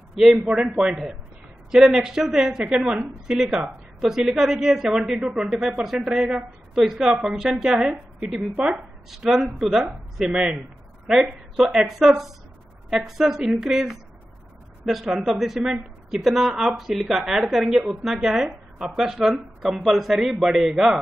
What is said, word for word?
ये important point है। चलिए नेक्स्ट चलते हैं, सेकेंड वन सिलिका। तो सिलिका देखिए seventeen to twenty five percent रहेगा, तो इसका फंक्शन क्या है, it impart strength to the cement, right. So access access increase the strength of the cement, कितना आप सिलिका ऐड करेंगे उतना क्या है आपका स्ट्रेंथ कंपल्सरी बढ़ेगा।